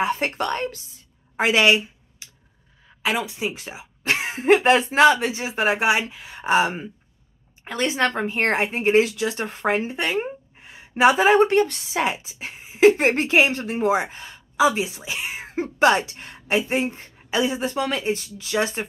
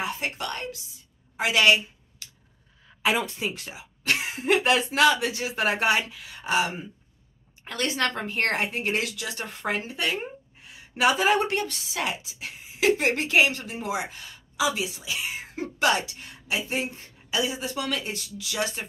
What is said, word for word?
Gothic vibes? Are they? I don't think so. That's not the gist that I've gotten. Um, at least not from here. I think it is just a friend thing. Not that I would be upset if it became something more, obviously. But I think, at least at this moment, it's just a